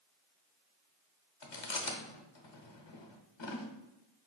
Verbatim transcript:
(no speech)